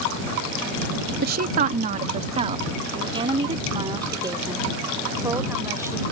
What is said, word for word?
She thought not of herself. The animated smile she gave him told how much she